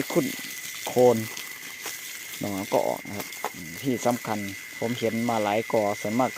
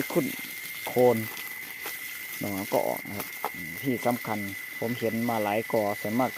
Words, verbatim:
ขึ้นโคนหน่อก็ออกนะครับที่สำคัญผมเห็นมาหลายกอส่วนมาก